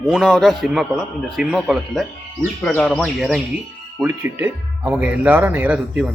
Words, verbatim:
மூணாவதாக சிம்ம குளம். இந்த சிம்ம குளத்தில் உள்பிரகாரமாக இறங்கி குளிச்சுட்டு அவங்க எல்லாரும் நேராக சுற்றி வந்து